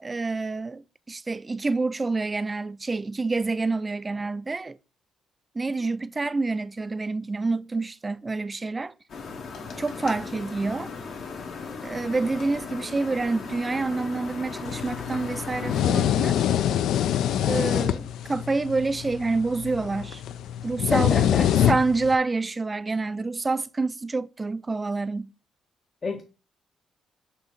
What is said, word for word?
Ee, işte iki burç oluyor genelde, şey iki gezegen oluyor genelde. Neydi, Jüpiter mi yönetiyordu benimkini, unuttum işte, öyle bir şeyler. Çok fark ediyor. Ee, ve dediğiniz gibi şey böyle hani dünyayı anlamlandırmaya çalışmaktan vesaire falan filan, e, kafayı böyle şey hani bozuyorlar. Ruhsal sancılar yaşıyorlar genelde. Ruhsal sıkıntısı çoktur kovaların. Peki,